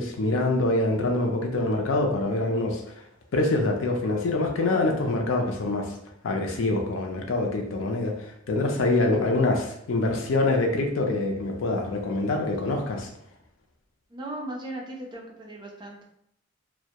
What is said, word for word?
Mirando ahí, adentrándome un poquito en el mercado para ver algunos precios de activos financieros, más que nada en estos mercados que son más agresivos, como el mercado de criptomonedas. ¿Tendrás ahí algunas inversiones de cripto que me puedas recomendar, que conozcas? No, más bien a ti te tengo que pedir bastante.